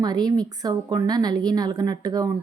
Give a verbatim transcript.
మరీ మిక్స్ అవ్వకుండా నలిగి నలగనట్టుగా ఉంటుంది.